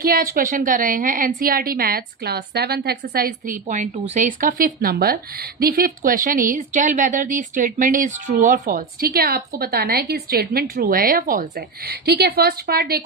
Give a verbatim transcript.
देखिए आज क्वेश्चन कर रहे हैं NCERT maths class seventh exercise three point two से इसका fifth number. The fifth question is tell weather the statement is true और फॉल्स। ठीक है, आपको बताना है कि स्टेटमेंट ट्रू है या फॉल्स है। ठीक है, फर्स्ट पार्ट देखो,